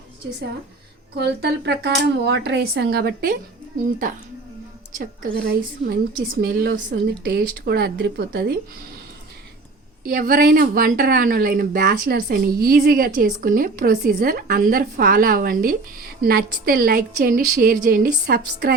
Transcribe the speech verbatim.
చూసా కొలతల ప్రకారం వాటర్ వేసాం కాబట్టి ఇంత చక్కగా రైస్ మంచి స్మెల్ వస్తుంది, టేస్ట్ కూడా అదిరిపోతుంది. ఎవరైనా వంట రానులైన బ్యాచిలర్స్ అయినా ఈజీగా చేసుకునే ప్రొసీజర్ అందరు ఫాలో అవ్వండి. నచ్చితే లైక్ చేయండి, షేర్ చేయండి, సబ్స్క్రైబ్